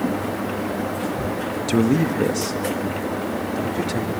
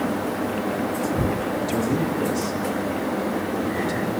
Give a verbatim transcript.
To relieve this, pretend.